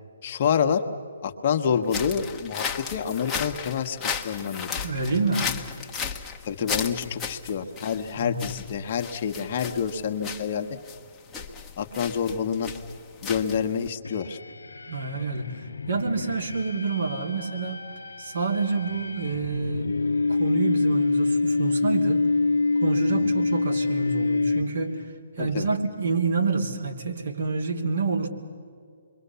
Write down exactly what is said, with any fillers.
Şu aralar akran zorbalığı muhabbeti Amerika'nın temel sıkıntılarından biri. Öyle değil mi? Tabii tabii onun için çok istiyorlar. Her her dizide, her şeyde, her görsel materyalde akran zorbalığına gönderme istiyorlar. Aynen öyle. Ya da mesela şöyle bir durum var abi. Mesela sadece bu e, konuyu bizim önümüze sunsaydı konuşacak çok çok az şeyimiz olurdu. Çünkü yani tabii biz tabii. artık in, inanırız. Hani te- teknolojik ne olur